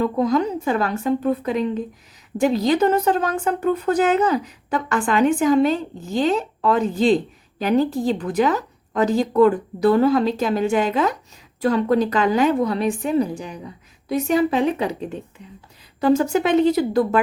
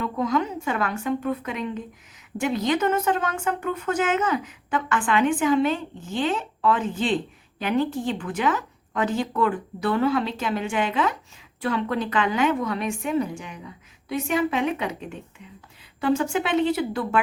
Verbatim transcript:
को हम सर्वांग सम प्रूफ करेंगे। जब ये दोनों सर्वांग सम प्रूफ हो जाएगा तब आसानी से हमें ये और ये यानी कि ये भुजा और ये कोण दोनों हमें क्या मिल जाएगा, जो हमको निकालना है वो हमें इससे मिल जाएगा। तो इसे हम पहले करके देखते हैं। तो हम सबसे पहले ये जो दो